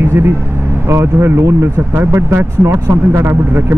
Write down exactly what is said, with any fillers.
Easily जो है loan मिल सकता है, but that's not something that I would recommend.